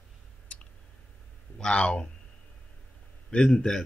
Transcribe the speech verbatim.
Wow. Isn't that